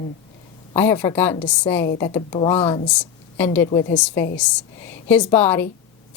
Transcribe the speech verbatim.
I have forgotten to say that the bronze ended with his face. His body,